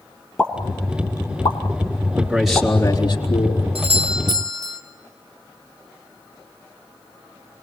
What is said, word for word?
But Bryce saw that. He's cool.